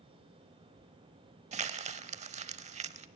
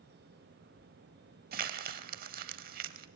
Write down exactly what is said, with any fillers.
(no speech)